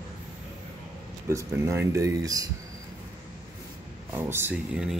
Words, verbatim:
It's been nine days. I don't see any